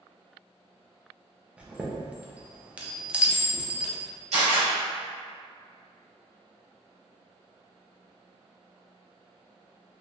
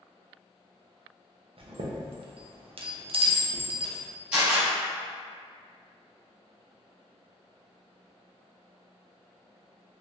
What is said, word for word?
(no speech)